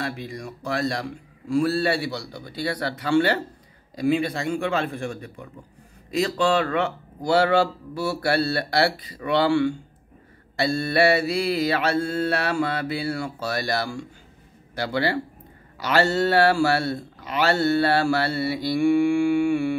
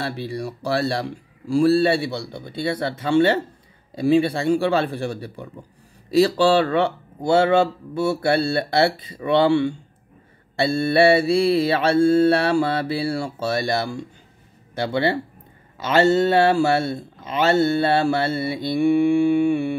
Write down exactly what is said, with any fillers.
বিল কলম মুল্লাযী বলতে হবে ঠিক আছে আর থামলে মিমটা সাকিন করব আলিফ জবর দিয়ে পড়ব ইকরা ওয়া রাব্বুকাল আকরাম আল্লাযী আল্লামা বিল কলম তারপরে আল্লামাল আল্লামাল ইন